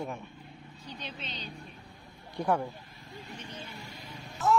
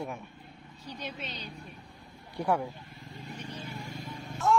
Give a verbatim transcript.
খিদে পেয়েছে, কি খাবে?